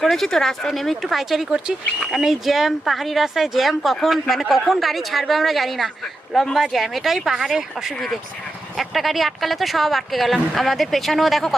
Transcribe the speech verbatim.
করেছি তো রাস্তায় নেমে একটু পাইচারি করছি, কারণ এই জ্যাম, পাহাড়ি রাস্তায় জ্যাম, কখন মানে কখন গাড়ি ছাড়বে আমরা জানি না, লম্বা জ্যাম, এটাই পাহাড়ে অসুবিধে। একটা গাড়ি আটকালে তো সব আটকে গেলাম। আমাদের পেছনেও দেখো